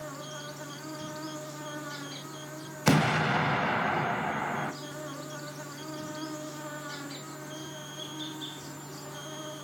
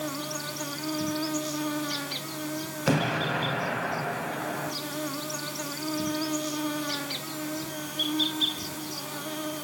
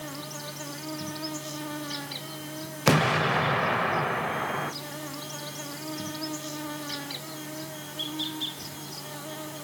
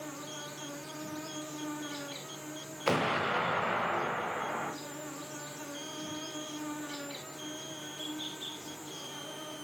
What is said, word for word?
(no speech)